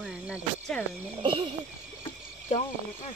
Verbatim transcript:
Nó để chờ nữa. Cho nữa.